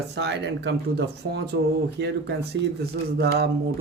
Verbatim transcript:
side and come to the phone. So here you can see this is the Moto